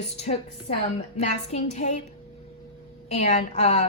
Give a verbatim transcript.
just took some masking tape and uh,